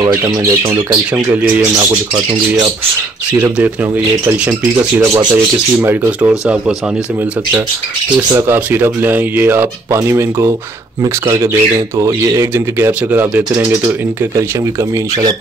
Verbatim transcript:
Vitamin देता हूँ। तो कैल्शियम के लिए ये मैं आपको दिखाता हूँ कि ये आप सिरप देख रहे होंगे, ये कैल्शियम पी का सिरप आता है, ये किसी भी मेडिकल स्टोर से आपको आसानी से मिल सकता है। तो इस तरह का आप सिरप ले आएँ, ये आप पानी में इनको मिक्स करके दे दें। तो ये एक दिन के गैप से अगर आप देते रहेंगे तो इनके कैल्शियम की कमी इंशाल्लाह